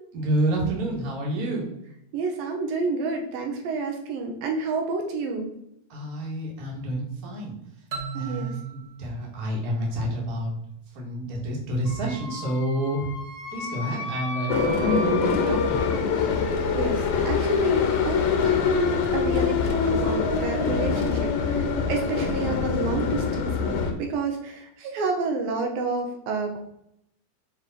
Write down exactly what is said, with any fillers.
Good afternoon. How are you? Yes, I'm doing good. Thanks for asking. And how about you? I am doing fine, Yes. and uh, I am excited about for the, this today's session. So please go ahead and uh, what are we talking about? Yes, actually, I want to talk about a really about a relationship, especially on the long distance one, because I have a lot of uh,